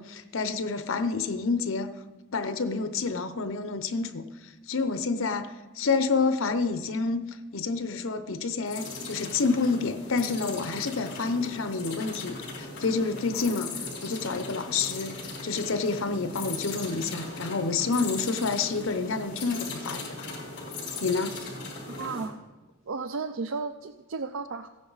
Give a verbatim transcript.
但是就是法里的一些音节本来就没有记牢或者没有弄清楚，所以我现在虽然说法语已经已经就是说比之前就是进步一点，但是呢我还是在发音这上面有问题，所以就是最近嘛，我就找一个老师，就是在这一方面也帮我纠正一下，然后我希望能说出来是一个人家能听得懂的法语。你呢？啊，我觉得你说这这个方法